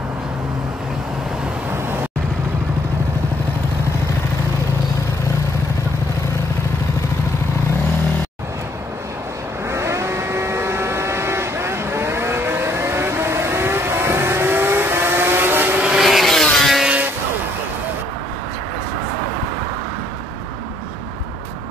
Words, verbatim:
(no speech)